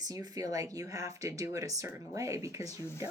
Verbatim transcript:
you feel like you have to do it a certain way because you don't.